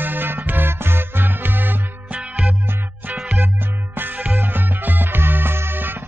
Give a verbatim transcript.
(no speech)